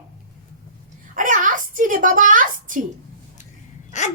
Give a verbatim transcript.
আরে আসছি রে বাবা, আসছি।